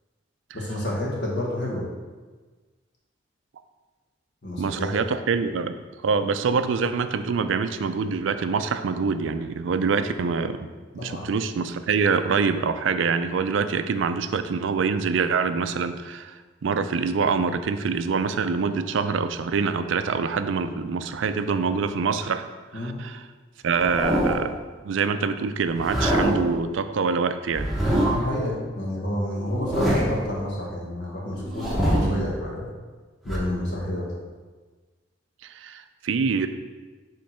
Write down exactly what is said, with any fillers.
بس مسرحياته كانت برضه حلوة. المسرحيات. مسرحياته حلوة. اه بس هو برضه زي ما انت بتقول ما بيعملش مجهود دلوقتي، المسرح مجهود يعني، هو دلوقتي ما ما آه. شفتلوش مسرحية قريب او حاجة يعني، هو دلوقتي اكيد ما عندوش وقت ان هو ينزل يعرض مثلا مرة في الاسبوع او مرتين في الاسبوع مثلا لمدة شهر او شهرين او ثلاثة او لحد ما المسرحية تفضل موجودة في المسرح. مم. ف زي ما انت بتقول كده ما عادش عنده طاقة ولا وقت يعني. اه حقيقة يعني هو من وهو صغير بطل مسرح، يعني ما ما بنشوفوش من وهو صغير بيعمل مسرحيات. في